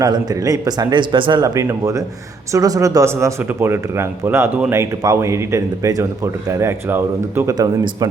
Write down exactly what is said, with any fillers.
நாளும் தெரியல. இப்போ சண்டே ஸ்பெஷல் அப்படின்னும் போது சுட சுட தோசை தான் சுட்டு போட்டுட்ருக்காங்க போல். அதுவும் நைட்டு பாவம் எடிட்டர் இந்த பேஜை வந்து போட்டிருக்காரு. ஆக்சுவலாக அவர் வந்து தூக்கத்தை வந்து மிஸ் பண்ண